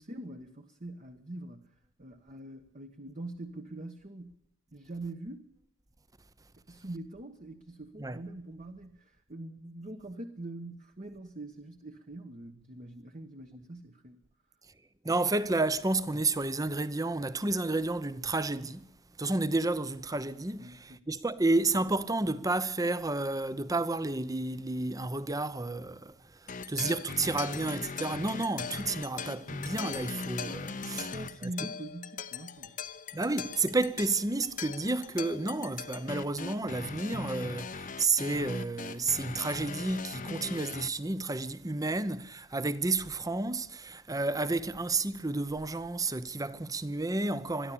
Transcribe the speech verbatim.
on va les forcer à vivre euh, à, avec une densité de population jamais vue, sous des tentes, et qui se font ouais. eux-mêmes bombarder. Donc en fait, le... ouais, non, c'est, c'est juste effrayant, de, d'imaginer, rien que d'imaginer ça, c'est effrayant. Non, en fait, là, je pense qu'on est sur les ingrédients, on a tous les ingrédients d'une tragédie. De toute façon, on est déjà dans une tragédie. Et, je, et c'est important de ne pas faire, euh, de pas avoir les, les, les, un regard, euh, de se dire tout ira bien, et cetera. Non, non, tout n'ira pas bien, là, il faut... Euh, bah oui, c'est pas être pessimiste que de dire que non, bah, malheureusement, l'avenir, euh, c'est, euh, c'est une tragédie qui continue à se dessiner, une tragédie humaine, avec des souffrances, Euh, avec un cycle de vengeance qui va continuer encore et